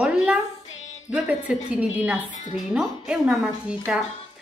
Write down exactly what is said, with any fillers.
colla, due pezzettini di nastrino e una matita.